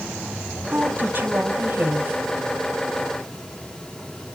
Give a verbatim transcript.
How did you all begin?